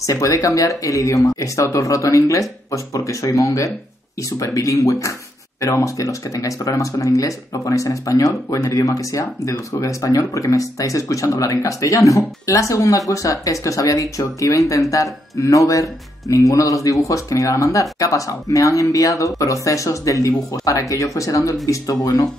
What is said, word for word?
Se puede cambiar el idioma. He estado todo el rato en inglés, pues porque soy monger y súper bilingüe. Pero vamos, que los que tengáis problemas con el inglés lo ponéis en español o en el idioma que sea, deduzco que de español porque me estáis escuchando hablar en castellano. La segunda cosa es que os había dicho que iba a intentar no ver ninguno de los dibujos que me iban a mandar. ¿Qué ha pasado? Me han enviado procesos del dibujo para que yo fuese dando el visto bueno